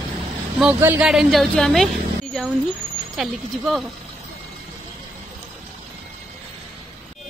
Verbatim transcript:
Mughal garden जाऊँ आम जाऊनी चलिकी जीव